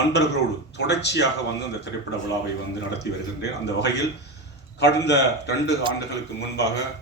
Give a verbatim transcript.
நண்பர்களோடு தொடர்ச்சியாக வந்து அந்த திரைப்பட விழாவை வந்து நடத்தி வருகின்றேன். அந்த வகையில் கடந்த ரெண்டு ஆண்டுகளுக்கு முன்பாக